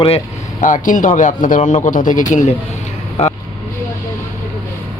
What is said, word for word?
করে কিনতে হবে আপনাদের অন্য কোথা থেকে কিনলে।